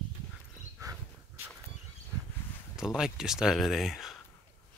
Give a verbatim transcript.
The lake just over there.